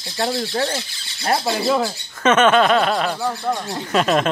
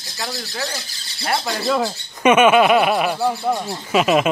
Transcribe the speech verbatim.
¿El carro de ustedes? ¿Eh? ¿Apareció?